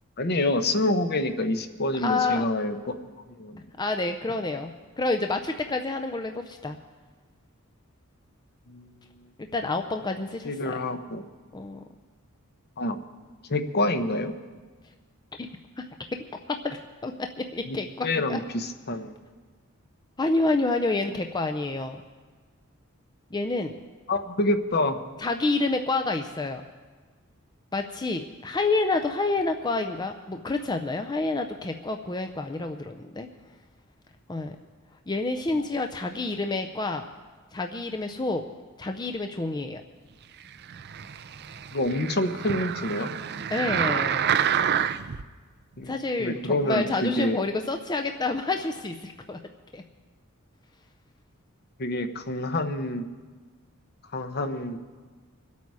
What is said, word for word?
아니에요. 스무고개니까 이십 번이면 아, 제가 알고. 아, 네, 그러네요. 그럼 이제 맞출 때까지 하는 걸로 해봅시다. 일단 아홉 번까지는 쓰셨어요. 해결하고. 어, 아, 객과인가요? 객과, 잠깐만요. 이 객과인가? 늑대랑 비슷한. 아니요, 아니요, 아니요. 얘는 객과 아니에요. 얘는 아, 모르겠다. 자기 이름의 과가 있어요. 마치 하이에나도 하이에나과인가? 뭐 그렇지 않나요? 하이에나도 개과 고양이과 아니라고 들었는데. 어, 얘는 심지어 자기 이름의 과, 자기 이름의 속, 자기 이름의 종이에요. 이거 엄청 큰 힌트네요. 네. 사실 네, 정말 그러면 자존심 되게, 버리고 서치하겠다면 하실 수 있을 것 같아. 되게 강한, 강한